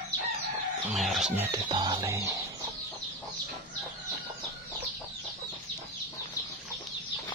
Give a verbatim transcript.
Ini harusnya ditali.